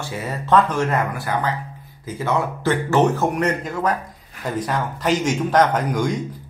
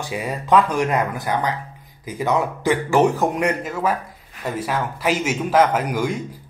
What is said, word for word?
sẽ thoát hơi ra và nó xả mạnh, thì cái đó là tuyệt đối không nên nha các bác. Tại vì sao? Thay vì chúng ta phải ngửi